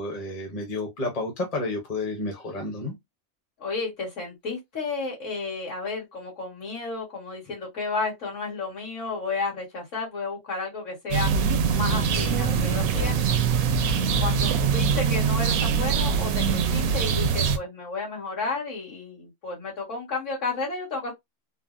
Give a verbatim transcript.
eh, me dio la pauta para yo poder ir mejorando, ¿no? Oye, ¿te sentiste, eh, a ver, como con miedo, como diciendo, qué va, esto no es lo mío, voy a rechazar, voy a buscar algo que sea más afín a lo que yo quiero? Cuando viste que no era tan bueno, o te metiste y dijiste, pues me voy a mejorar y, y, pues me tocó un cambio de carrera y yo tengo que